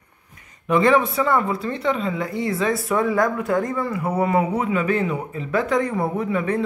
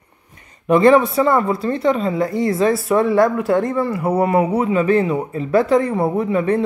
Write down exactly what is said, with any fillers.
لو جينا بصينا على الفولتميتر هنلاقيه زي السؤال اللي قبله تقريبا، هو موجود ما بينه الباتري وموجود ما بينه